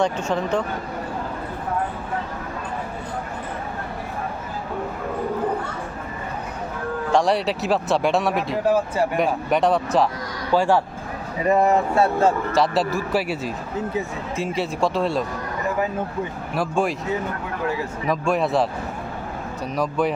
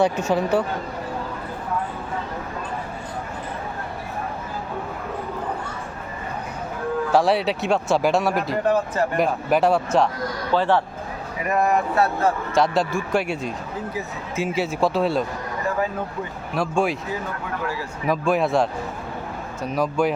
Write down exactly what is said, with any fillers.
একটু সরেন তো। তাহলে এটা কি বাচ্চা, বেটা না বেটি? বেটা বাচ্চা। বেটা বাচ্চা। কয় দাঁত? এটা চার দাঁত। চার দাঁত। দুধ কয় কেজি? তিন কেজি। তিন কেজি। কত হলো? এটা ভাই নব্বই। নব্বই। নব্বই পড়ে গেছে। নব্বই হাজার। আচ্ছা নব্বই।